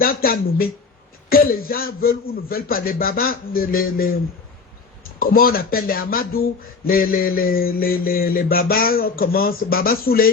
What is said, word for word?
dans ta nommé, que les gens veulent ou ne veulent pas, les babas, les, les, les comment on appelle les Amadou, les, les, les, les, les, les babas, comment, Baba Souley,